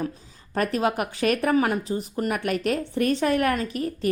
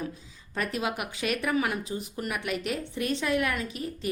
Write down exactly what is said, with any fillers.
ప్రతి ఒక్క క్షేత్రం మనం చూసుకున్నట్లయితే శ్రీశైలానికి